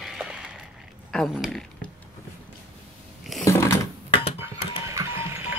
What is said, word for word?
Um.